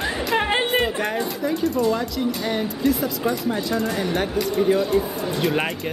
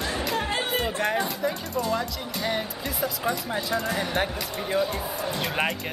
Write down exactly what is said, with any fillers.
So guys, thank you for watching, and please subscribe to my channel and like this video if you like it.